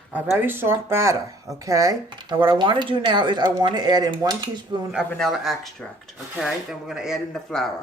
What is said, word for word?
A very soft batter, okay? Now what I want to do now is I want to add in one teaspoon of vanilla extract, okay? Then we're going to add in the flour.